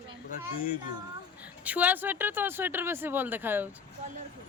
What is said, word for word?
ଛୁଆ ସ୍ୱେଟର ତ ସ୍ୱେଟର ବେଶୀ ଭଲ ଦେଖା ଯାଉଛି।